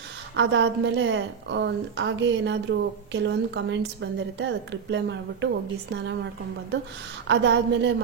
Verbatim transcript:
ಅದಾದಮೇಲೆ ಹಾಗೆ ಏನಾದರೂ ಕೆಲವೊಂದು ಕಮೆಂಟ್ಸ್ ಬಂದಿರುತ್ತೆ, ಅದಕ್ಕೆ ರಿಪ್ಲೈ ಮಾಡಿಬಿಟ್ಟು ಹೋಗಿ ಸ್ನಾನ ಮಾಡ್ಕೊಂಡು ಬಂದು ಅದಾದಮೇಲೆ